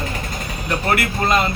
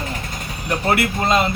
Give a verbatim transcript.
இந்த பொடி பூலாம் வந்து